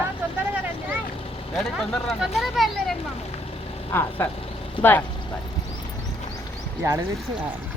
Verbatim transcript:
సరే bye bye.